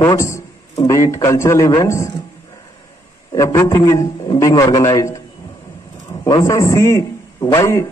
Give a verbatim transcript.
sports, be it cultural events, everything is being organized. Once I see why